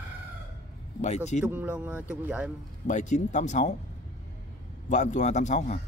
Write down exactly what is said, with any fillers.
bảy chín chung luôn chung với em bảy chín tám sáu. Vợ em tôi là tám sáu hả?